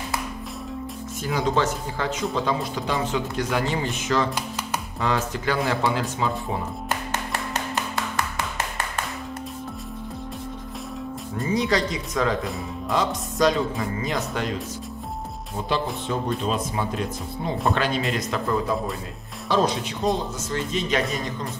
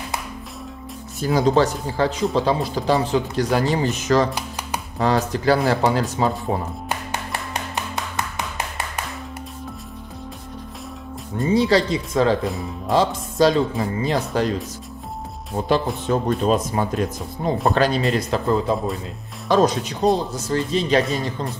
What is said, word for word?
Сильно дубасить не хочу, потому что там все-таки за ним еще а, стеклянная панель смартфона. Никаких царапин абсолютно не остаются. Вот так вот все будет у вас смотреться. Ну, по крайней мере, с такой вот обойной. Хороший чехол за свои деньги, а денег он